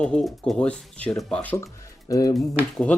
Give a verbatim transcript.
когось з черепашок, будь-кого.